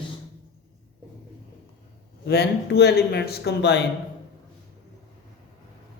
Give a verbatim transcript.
when two elements combine